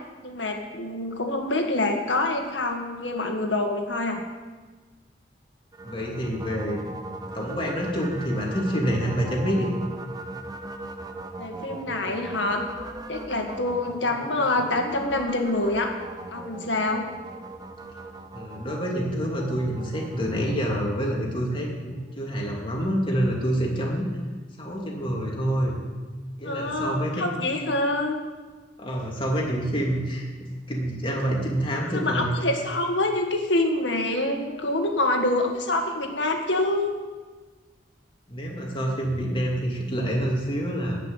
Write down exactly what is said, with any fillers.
nhưng mà cũng không biết là có hay không, nghe mọi người đồn vậy thôi à. Vậy thì về tổng quan nói chung thì bạn thích phim này hả? Bạn cho biết đi. Về phim này hả? Chắc là tôi chấm tám chấm năm trên mười á. Ông sao? Đối với những thứ mà tôi nhận xét từ nãy giờ với lại tôi thấy chưa hài lòng lắm, cho nên là tôi sẽ chấm sáu trên mười thôi. Nghĩa là à, so với cái không vậy hả? Ờ, so với những phim kinh và trinh thám thì mà ông có thể so với những cái phim mà của nước ngoài được, ông phải so phim Việt Nam chứ. Nếu mà so phim Việt Nam thì khích lệ hơn xíu là